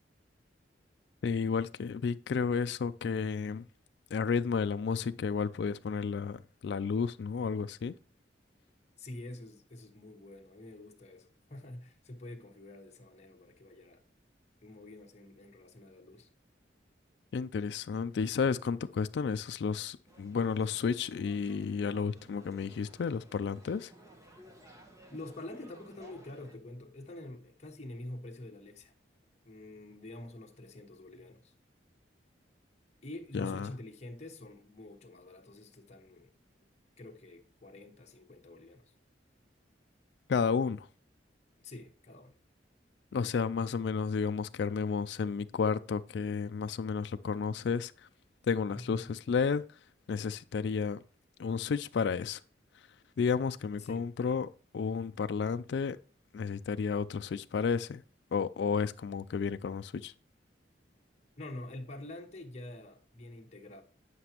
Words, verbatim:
Sí, igual que vi, creo eso, que el ritmo de la música igual podías poner la, la luz, ¿no? O algo así. Sí, eso es, eso es muy bueno. A mí me gusta eso. Se puede configurar de esa manera para que vaya moviéndose en, en relación a la luz. Qué interesante. ¿Y sabes cuánto cuestan esos los, bueno, los Switch y ya lo último que me dijiste de los parlantes? Los parlantes tampoco están muy caros, te cuento. Están en- casi en el mismo precio de la Alexia. Mm, digamos unos trescientos bolivianos. Y los Switch Ya. inteligentes son mucho más baratos. Estos están, creo que cuarenta, cincuenta bolivianos. Cada uno. Sí, cada uno. O sea, más o menos, digamos que armemos en mi cuarto, que más o menos lo conoces. Tengo unas luces L E D, necesitaría un switch para eso. Digamos que me Sí. compro un parlante, necesitaría otro switch para ese. O, o es como que viene con un switch. No, no, el parlante ya viene integrado.